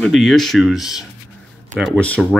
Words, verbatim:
One of the issues that was surrounding